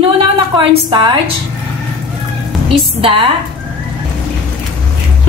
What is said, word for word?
Inunaw na cornstarch, isda,